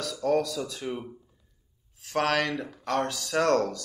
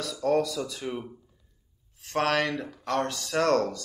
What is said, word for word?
us also to find ourselves